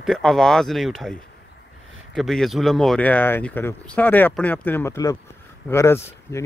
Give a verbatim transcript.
तो आवाज़ नहीं उठाई कि भाई ये जुल्म हो रहा है, नहीं करो। सारे अपने अपने मतलब गरज